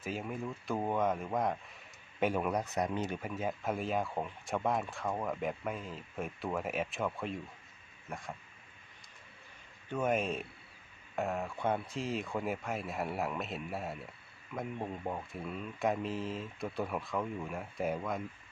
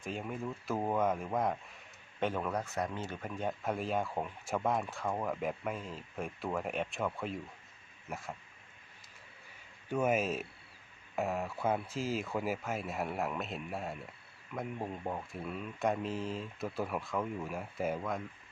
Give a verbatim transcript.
จะยังไม่รู้ตัวหรือว่าไปหลงรักสามีหรือภรรยาของชาวบ้านเขาอ่ะแบบไม่เผยตัวแต่แอบชอบเขาอยู่นะครับด้วยความที่คนในไพ่เนี่ยหันหลังไม่เห็นหน้าเนี่ยมันบ่งบอกถึงการมีตัวตนของเขาอยู่นะแต่ว่า